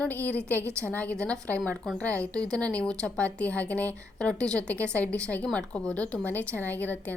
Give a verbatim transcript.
ನೋಡಿ ಈ ರೀತಿಯಾಗಿ ಚೆನ್ನಾಗಿ ಇದನ್ನು ಫ್ರೈ ಮಾಡ್ಕೊಂಡ್ರೆ ಆಯಿತು. ಇದನ್ನು ನೀವು ಚಪಾತಿ ಹಾಗೆಯೇ ರೊಟ್ಟಿ ಜೊತೆಗೆ ಸೈಡ್ ಡಿಶ್ ಆಗಿ ಮಾಡ್ಕೋಬೋದು, ತುಂಬಾ ಚೆನ್ನಾಗಿರುತ್ತೆ.